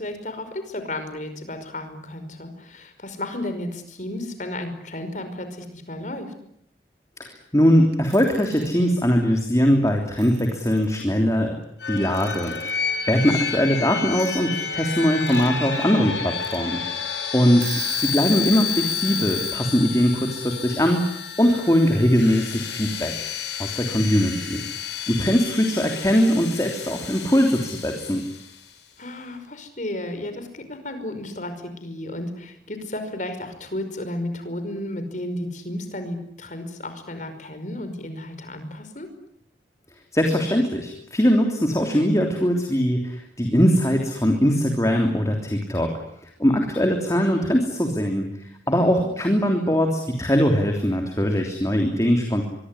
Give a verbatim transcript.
vielleicht auch auf Instagram Reels übertragen könnte. Was machen denn jetzt Teams, wenn ein Trend dann plötzlich nicht mehr läuft? Nun, erfolgreiche Teams analysieren bei Trendwechseln schneller die Lage, werten aktuelle Daten aus und testen neue Formate auf anderen Plattformen. Und sie bleiben immer flexibel, passen Ideen kurzfristig an und holen regelmäßig Feedback aus der Community, um Trends früh zu erkennen und selbst auch Impulse zu setzen. Ah, verstehe. Ja, das klingt nach einer guten Strategie. Und gibt es da vielleicht auch Tools oder Methoden, mit denen die Teams dann die Trends auch schneller erkennen und die Inhalte anpassen? Selbstverständlich. Viele nutzen Social-Media-Tools wie die Insights von Instagram oder TikTok, um aktuelle Zahlen und Trends zu sehen. Aber auch Kanban-Boards wie Trello helfen natürlich, neue Ideen spontan